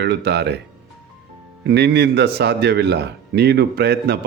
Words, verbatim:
ಹೇಳುತ್ತಾರೆ. ನಿನ್ನಿಂದ ಸಾಧ್ಯವಿಲ್ಲ, ನೀನು ಪ್ರಯತ್ನ